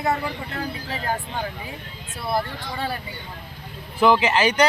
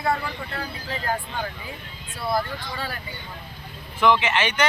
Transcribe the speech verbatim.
గారు కూడా కొట్టాలని డిక్లేర్ చేస్తున్నారండి. సో అది కూడా చూడాలండి మనం. సో ఓకే అయితే